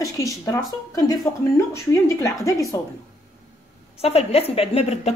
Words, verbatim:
فاش كيشد راسو كندير فوق منه شويه من ديك العقده اللي صوبنا صافي البنات. من بعد ما برد